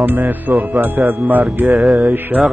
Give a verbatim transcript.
صحبت از مرگ شق